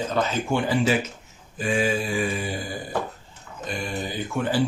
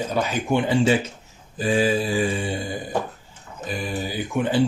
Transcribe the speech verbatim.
راح يكون عندك يكون عندك